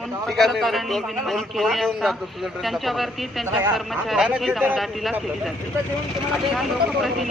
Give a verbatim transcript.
विनमणी केली असता त्यांच्यावरती त्यांच्या कर्मचाऱ्यांची दमदाटीला केली जाते. अशा लोकप्रतिनिधी